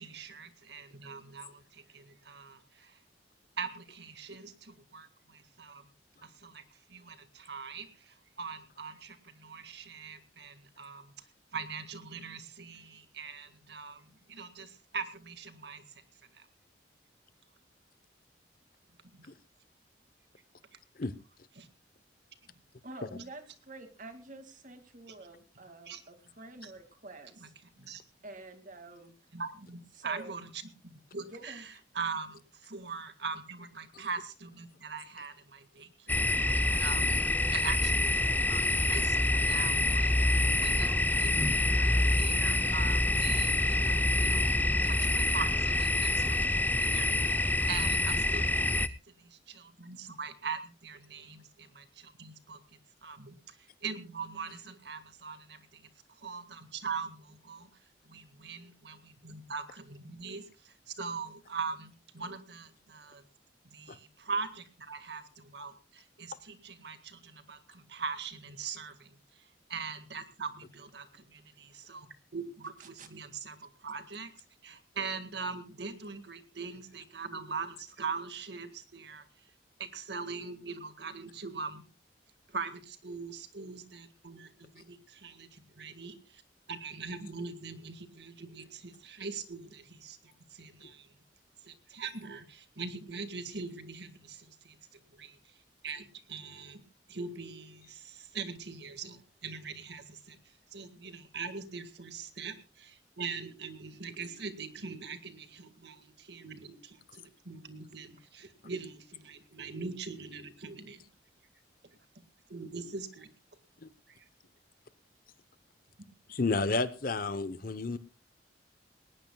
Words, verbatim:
T-shirts, and um, now I'm taking uh, applications to work with um, a select few at a time on entrepreneurship and um, financial literacy and um, you know just affirmation mindset for them. Well, that's great. I just sent you a, a, a friend request, Okay. and um, So I so wrote a book get them. um, for um, they were like past students that I had in my daycare. Um, they're actually um, high school now, but when they were in there, um, they you know touched my heart. So that, that's what there. And I'm still connected to these children, so I added their names in my children's book. It's um in Walmart, it's on Amazon and everything. It's called um, Child Mogul. We win when we build our communities. So um, one of the, the the projects that I have throughout is teaching my children about compassion and serving, and that's how we build our communities. So they work with me on several projects, and um, they're doing great things. They got a lot of scholarships. They're excelling. You know, got into um, private schools, schools that are already college ready. Um, I have one of them when he graduates his high school that he starts in um, September. When he graduates, he'll already have an associate's degree. And uh, he'll be seventeen years old and already has a step. So, you know, I was their first step. And um, like I said, they come back and they help volunteer and they'll talk to the parents and, you know, for my, my new children that are coming in. So this is great. See, now that sounds when you